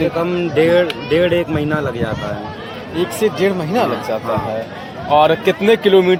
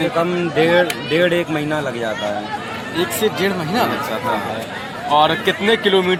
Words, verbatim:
कम डेढ़ डेढ़ एक महीना लग जाता है। एक से डेढ़ महीना लग जाता है। और कितने किलोमीटर